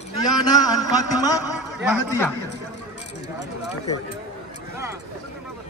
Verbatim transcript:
Liana and Fatima Mahathir. Okay.